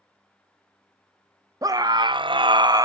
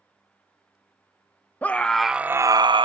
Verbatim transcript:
Ah!